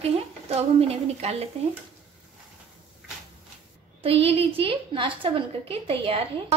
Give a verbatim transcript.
हैं तो अब हम इन्हें भी निकाल लेते हैं। तो ये लीजिए नाश्ता बनकर के तैयार है।